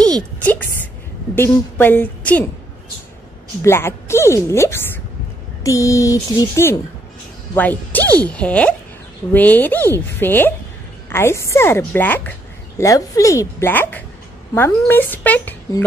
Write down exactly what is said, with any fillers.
Sweet cheeks, dimple chin, blacky lips, teeth within, whitey hair, very fair, eyes are black, lovely black, mummy's pet.